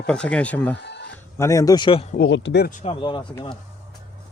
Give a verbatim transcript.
Bir qilgan ishimni. Mana endi o'sha o'g'itni berib chiqamiz orasiga mana.